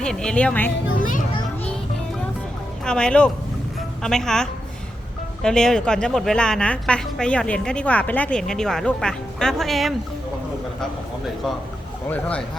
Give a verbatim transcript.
เห็นเอเรียลไหมเอาไหมลูกเอาไหมคะเร็วๆเดี๋ยวก่อนจะหมดเวลานะไปไปหยอดเหรียญกันดีกว่าไปแลกเหรียญกันดีกว่าลูกไปอ่ะพ่อเอ็มสนุกกันครับของออมเล็ตก็ของออมเล็ตเท่าไหร่